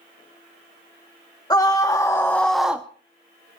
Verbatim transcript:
(no speech)